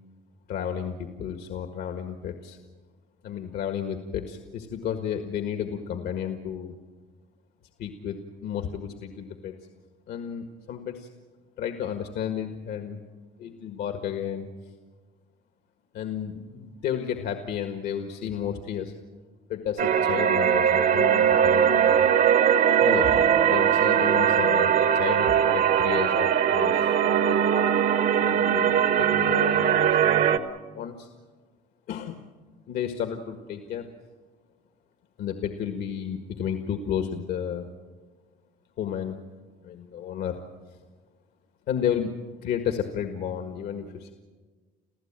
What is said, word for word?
traveling peoples or traveling pets. I mean traveling with pets is because they they need a good companion to speak with. Most people speak with the pets, and some pets try to understand it and it will bark again, and they will get happy and they will see mostly as pet as a child, not as a real friend. They will see them as a child like three years old so they will take care and understand. Once they started to take care, and the pet will be becoming too close with the human, I mean the owner, and they will create a separate bond. Even if you